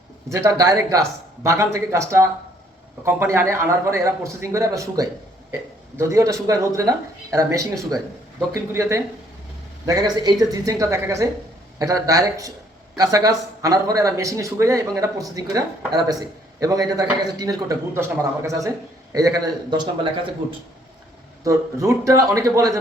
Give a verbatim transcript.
যেটা ডাইরেক্ট গাছ বাগান থেকে গাছটা কোম্পানি আনে, আনার পরে এরা প্রসেসিং করে এবার শুকায়, যদিও ওটা শুকায় রোদ্রে না, এরা মেশিনে শুকায়। দক্ষিণ কোরিয়াতে দেখা গেছে এই যে জিনসেংটা দেখা গেছে এটা ডাইরেক্ট কাঁচা গাছ আনার পরে এরা মেশিনে শুকিয়ে যায় এবং এরা প্রসেসিং করে এরা বেছে। এবং এটা দেখা গেছে টিনের কোটটা গুড দশ নম্বর আমার কাছে আছে, এই এখানে দশ নম্বর লেখা আছে গুড। তো রুটটা অনেকে বলে যে